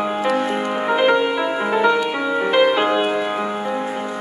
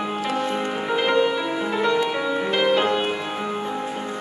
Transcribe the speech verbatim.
(no speech)